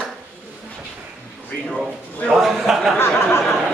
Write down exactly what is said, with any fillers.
Read your own.